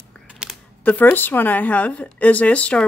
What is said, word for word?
The first one I have is a Star